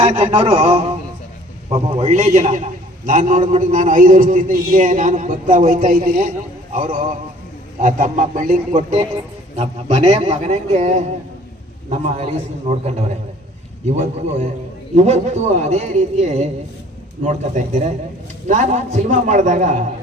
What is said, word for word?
ಕಣ್ಣವರು ಪಾಪ ಒಳ್ಳೆ ಜನ. ನಾನು ನೋಡ್ಬಿಟ್ಟು ನಾನು ಐದು ವರ್ಷದಿಂದ ಇಲ್ಲೇ ನಾನು ಬರ್ತಾ ಹೋಯ್ತಾ ಇದ್ದೀನಿ. ಅವರು ತಮ್ಮ ಬಿಲ್ಡಿಂಗ್ ಕೊಟ್ಟೆ ನಮ್ಮ ಮನೆ ಮಗನಿಗೆ ನಮ್ಮ ಹರೀಶ್ ನೋಡ್ಕೊಂಡವ್ರೆ. ಇವತ್ತು ಇವತ್ತು ಅದೇ ರೀತಿ ನೋಡ್ಕೊತಾ ಇದ್ದಾರೆ. ನಾನು ಸಿನಿಮಾ ಮಾಡಿದಾಗ